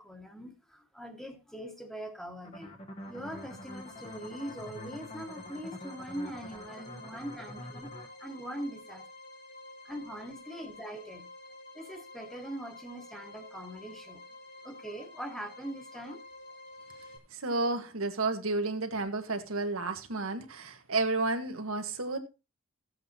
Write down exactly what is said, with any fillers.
Kolam or get chased by a cow again. Your festival stories always have at least one animal, one entry, and one disaster. I'm honestly excited. This is better than watching a stand up comedy show. Okay, what happened this time? So, this was during the temple festival last month. Everyone was so